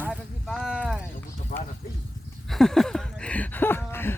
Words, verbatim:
ไปไปสิไป